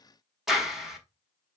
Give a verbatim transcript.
(no speech)